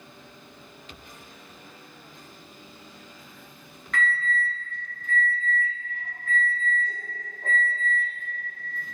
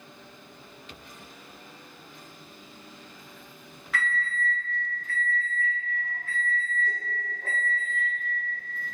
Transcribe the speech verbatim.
(no speech)